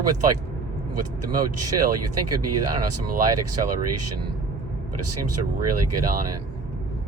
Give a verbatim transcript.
with like with the mode chill, you think it'd be, I don't know, some light acceleration, but it seems to really get on it.